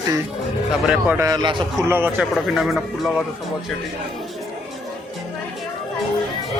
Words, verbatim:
एपटे है सब फूल गच एपट भिन्न भिन्न फूल गच सब अच्छे